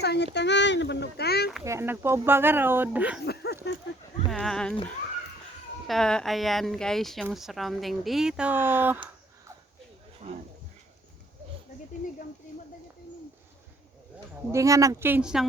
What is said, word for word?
Saan ito nga? Nabundok ka? Kaya nagpaubbaga road. Ayan. So, ayan guys, yung surrounding dito. Ayan. Hindi nga nag-change ng